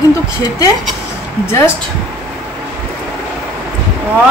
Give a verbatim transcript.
কিন্তু খেতে জাস্ট